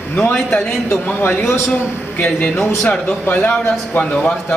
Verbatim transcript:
No hay talento más valioso que el de no usar dos palabras cuando basta